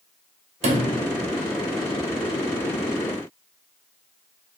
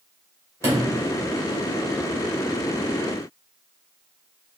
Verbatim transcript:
(no speech)